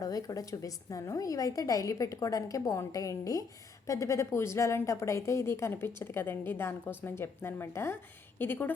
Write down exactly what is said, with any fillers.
అవి కూడా చూపిస్తున్నాను. ఇవైతే డైలీ పెట్టుకోవడానికే బాగుంటాయండి. పెద్ద పెద్ద పూజలు అలాంటప్పుడు అయితే ఇది కనిపించదు కదండి, దానికోసం అని చెప్తున్నాను అనమాట. ఇది కూడా